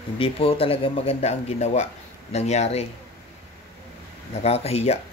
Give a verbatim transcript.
Hindi po talaga maganda ang ginawa, nangyari. Nakakahiya.